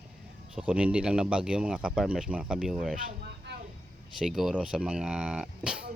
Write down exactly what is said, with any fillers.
So kung hindi lang na bagyo mga ka-farmers, mga ka-viewers, siguro sa mga